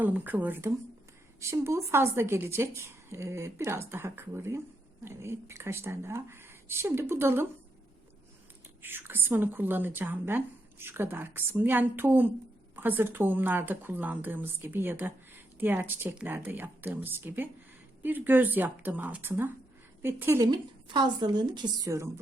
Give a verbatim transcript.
Balımı kıvırdım. Şimdi bu fazla gelecek. Ee, biraz daha kıvırayım. Evet, birkaç tane daha. Şimdi bu dalım şu kısmını kullanacağım ben. Şu kadar kısmını. Yani tohum, hazır tohumlarda kullandığımız gibi ya da diğer çiçeklerde yaptığımız gibi bir göz yaptım altına ve telimin fazlalığını kesiyorum.